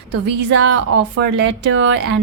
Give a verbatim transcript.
तो visa, offer letter and